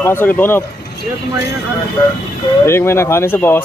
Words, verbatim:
पाँच सौ के दोनों एक महीना खाने से बहुत